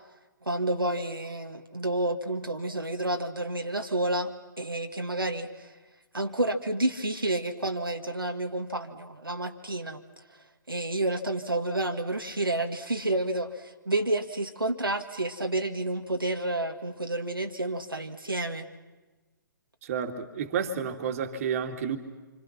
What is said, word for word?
quando poi do, appunto mi sono ritrovata a dormire da sola, e che magari ancora più difficile che quando magari tornava il mio compagno la mattina e io in realtà mi stavo preparando per uscire, era difficile, capito, vedersi, scontrarsi e sapere di non poter comunque dormire insieme o stare insieme. Certo, e questa è una cosa che anche lui